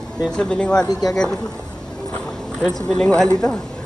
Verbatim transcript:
फिर से बिलिंग वाली क्या कहती थी? फिर से बिलिंग वाली तो